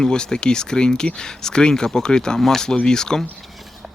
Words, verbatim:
В ось такій скриньці. Скринька покрита масловіском.